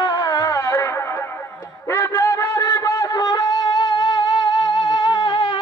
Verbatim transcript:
(no speech)